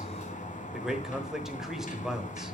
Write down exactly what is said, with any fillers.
The great conflict increased in violence.